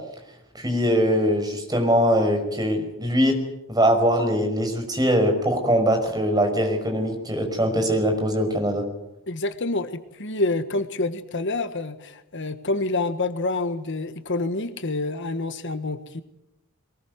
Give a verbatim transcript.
Puis euh, justement euh, que lui va avoir les, les outils euh, pour combattre euh, la guerre économique que Trump essaye d'imposer au Canada. Exactement. Et puis, euh, comme tu as dit tout à l'heure, euh, euh, comme il a un background euh, économique, euh, un ancien banquier,